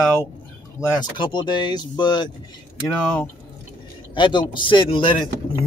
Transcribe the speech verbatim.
out last couple of days, but you know, I had to sit and let it